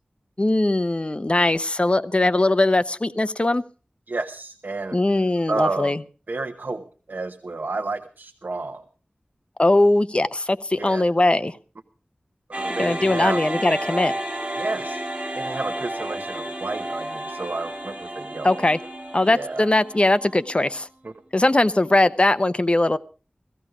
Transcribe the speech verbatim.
Mm, nice. A lit do they have a little bit of that sweetness to 'em? Yes, and, Mm, um, lovely. very potent as well. I like it strong. Oh, yes, that's the Yeah. only way. If you're Then gonna do you an have onion, you gotta commit. Yes, and you have a good selection of white onions, so I went with the yellow. Okay. Oh, that's Yeah. then that's yeah, that's a good choice. Mhm. 'Cause sometimes the red, that one can be a little